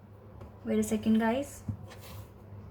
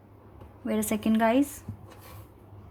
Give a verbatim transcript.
Wait a second, guys.